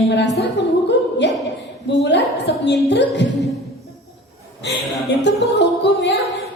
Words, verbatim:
merasa penghukum ya, Bu Wulan sok nyintruk. Itu penghukum ya.